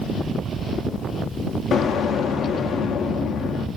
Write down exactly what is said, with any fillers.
(no speech)